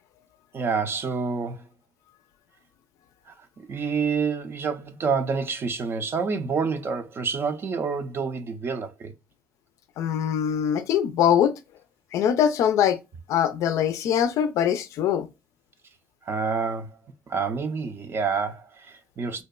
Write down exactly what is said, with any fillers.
Yeah, so we, we have the, the next question is: Are we born with our personality, or do we develop it? Um, I think both. I know that sounds like uh, the lazy answer, but it's true. Uh, uh maybe yeah, because